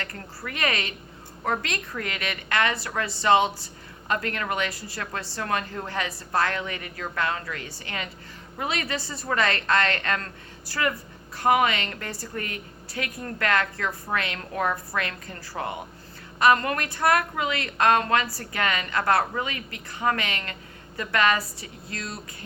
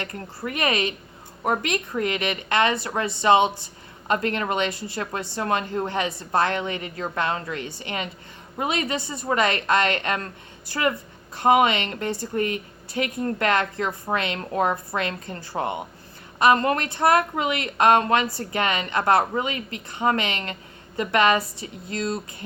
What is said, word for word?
that can create or be created as a result of being in a relationship with someone who has violated your boundaries. And really, this is what I, I am sort of calling basically taking back your frame or frame control. Um, when we talk really, um, once again, about really becoming the best you can,